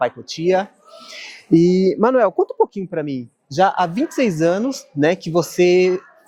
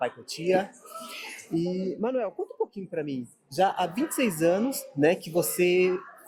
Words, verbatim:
Paicotia. E, Manuel, conta um pouquinho para mim. Já há vinte e seis anos, né, que você